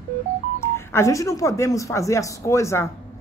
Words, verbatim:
A gente não podemos fazer as coisas